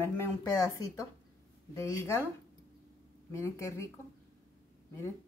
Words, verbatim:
Darme un pedacito de hígado. Miren qué rico. Miren.